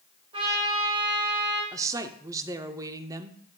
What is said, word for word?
A sight was there awaiting them.